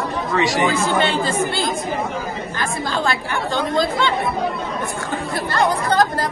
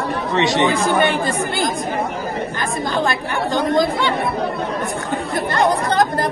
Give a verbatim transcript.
Appreciate when she made the speech, I seem I like I was the only one clapping. I was clapping.